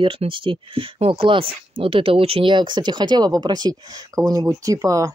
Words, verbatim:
поверхностей. О, класс. Вот это очень. Я, кстати, хотела попросить кого-нибудь типа